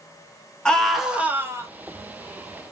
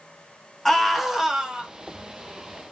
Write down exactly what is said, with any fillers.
Ah!